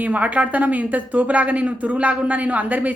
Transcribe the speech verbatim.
మాట్లాడుతున్నా, మేము ఇంత తోపులాగా నేను తురుగులాగా ఉన్నా, నేను అందరి